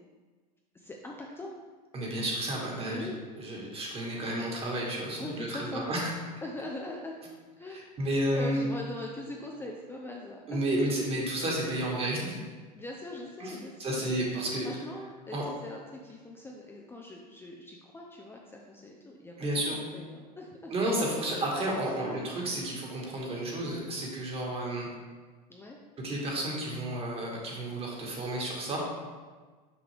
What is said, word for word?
C'est impactant. Mais bien sûr que ça bah bah, je Oui. je je connais quand même mon travail, tu vois? Ouais, Surtout tu es le très train. fort. Mais Ouais, je hem prends j'aurais tous ces conseils, c'est pas mal ça. mais mais tu sais mais tout ça, c'est payant en vérité. Bien sûr, je sais, bien Ça, sûr. c'est parce Mais que franchement, tu as dit en que c'est un truc qui fonctionne et quand je je j'y crois, tu vois, que ça fonctionne et tout, il y a pas de Bien raison sûr. que je paye, hein. Non, non, ça fonctionne. Après, en en le truc, c'est qu'il faut comprendre une chose, c'est que genre, hem, Ouais. toutes les personnes qui vont, heu, qui vont vouloir te former sur ça